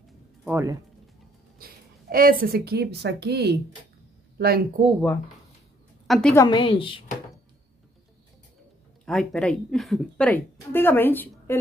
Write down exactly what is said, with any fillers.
Olha. Essas equipes aqui, lá em Cuba, antigamente... Ai, peraí. Peraí. Antigamente,